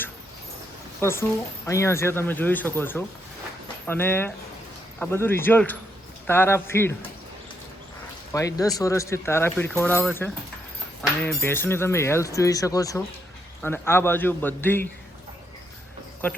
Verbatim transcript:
પશુ અહીંયા છે, તમે જોઈ શકો છો. અને આ બધું રિઝલ્ટ તારા ફીડ, ભાઈ દસ વર્ષથી તારા ફીડ ખવડાવે છે. અને ભેંસની તમે હેલ્થ જોઈ શકો છો. અને આ બાજુ બધી